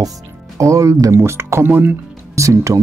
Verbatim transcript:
of all the most common symptoms